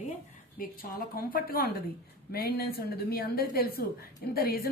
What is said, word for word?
మీకు చాలా కంఫర్ట్గా ఉంటుంది, మెయింటెనెన్స్ ఉండదు. మీ అందరికీ తెలుసు ఇంత రీజన్